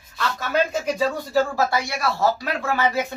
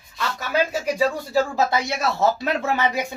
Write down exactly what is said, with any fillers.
आप कमेंट करके जरूर से जरूर बताइएगा हॉफमैन ब्रोमाइड रिएक्शन